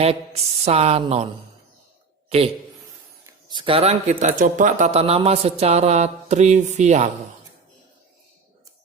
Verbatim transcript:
heksanon. Oke, sekarang kita coba tata nama secara trivial.